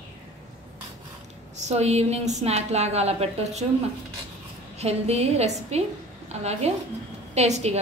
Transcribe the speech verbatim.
So evening snack లాగా అలా పెట్టొచ్చు. హెల్దీ రెసిపీ, అలాగే టేస్టీగా.